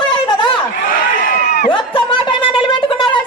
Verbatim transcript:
కదా, ఒక్క మాట నిలబెట్టుకున్నారా?